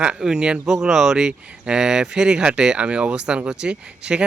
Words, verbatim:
Union বগুড়াউড়ি ফেরিঘাটে আমি অবস্থান করছি। সেখানে